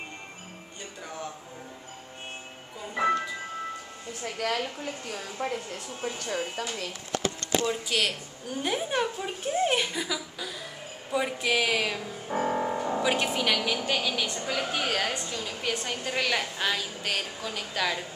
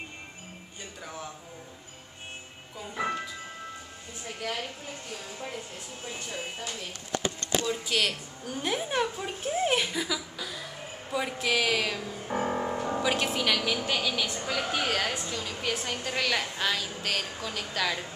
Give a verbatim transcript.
y el trabajo conjunto. Esa idea de lo colectivo me parece súper chévere también, porque, nena, ¿por qué? porque, porque finalmente en esa colectividad es que uno empieza a, interrela- a interconectar